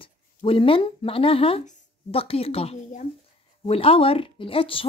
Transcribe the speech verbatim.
والمن معناها دقيقة. والأور الاتش